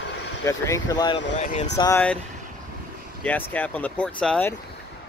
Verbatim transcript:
You got your anchor light on the right hand side, gas cap on the port side.